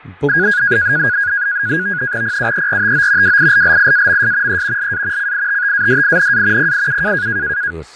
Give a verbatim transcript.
بہٕ گوس بے ہٮ۪متھ ییٚلہ نہٕ بہٕ تمہ ساتہٕ پنٛنس نیٚچوِس باپت تتین ٲسِتھ ہیوٚکُس ییٚلہ تس میٲنۍ سیٹھاہ ضرورت ٲس۔